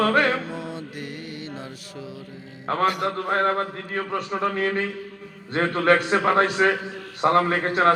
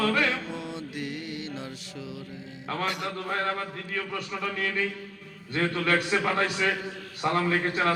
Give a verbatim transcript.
মদিনার সুরে। আমার দাদু ভাইয়ের আবার দ্বিতীয় প্রশ্নটা নিয়ে নেই, যেহেতু লেখছে পাঠাইছে, সালাম লিখেছেন।